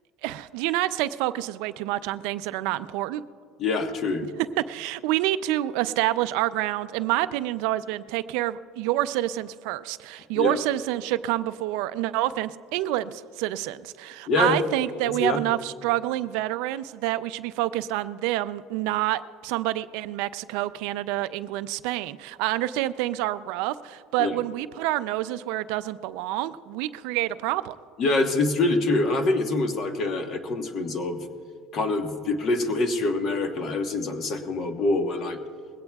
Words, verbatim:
The United States focuses way too much on things that are not important. Yeah, true. We need to establish our ground. In my opinion, has always been take care of your citizens first. Your yeah. citizens should come before, no offense, England's citizens. Yeah. I think that we yeah. have enough struggling veterans that we should be focused on them, not somebody in Mexico, Canada, England, Spain. I understand things are rough, but yeah. when we put our noses where it doesn't belong, we create a problem. Yeah, it's, it's really true. And I think it's almost like a, a consequence of kind of the political history of America, like ever since like the Second World War, where like